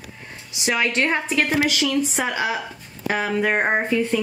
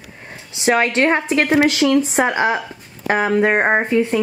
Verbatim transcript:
So I do have to get the machine set up. Um, there are a few things